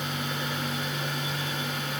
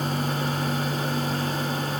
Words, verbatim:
(no speech)